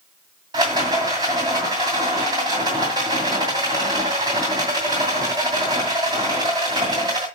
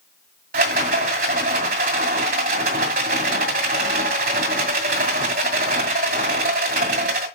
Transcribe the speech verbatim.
(no speech)